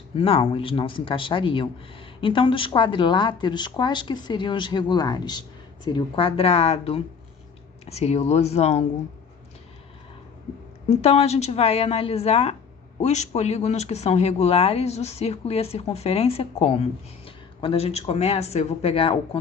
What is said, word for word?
Não, eles não se encaixariam. Então, dos quadriláteros, quais que seriam os regulares? Seria o quadrado, seria o losango. Então, a gente vai analisar os polígonos que são regulares, o círculo e a circunferência como? Quando a gente começa, eu vou pegar o